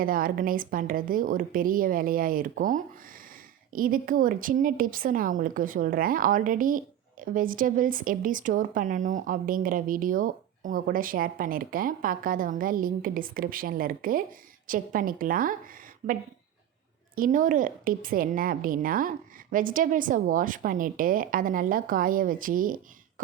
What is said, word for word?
அதை ஆர்கனைஸ் பண்ணுறது ஒரு பெரிய வேலையாக இருக்கும். இதுக்கு ஒரு சின்ன டிப்ஸை நான் உங்களுக்கு சொல்கிறேன். ஆல்ரெடி வெஜிடபிள்ஸ் எப்படி ஸ்டோர் பண்ணணும் அப்படிங்கிற வீடியோ உங்கள் கூட ஷேர் பண்ணியிருக்கேன். பார்க்காதவங்க லிங்க் டிஸ்கிரிப்ஷனில் இருக்குது, செக் பண்ணிக்கலாம். பட் இன்னொரு டிப்ஸ் என்ன அப்படின்னா, வெஜிடபிள்ஸை வாஷ் பண்ணிவிட்டு அதை நல்லா காய வச்சு